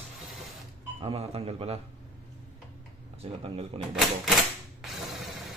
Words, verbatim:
Ah, matatanggal pala. Kasi natanggal ko na ibabaw ko.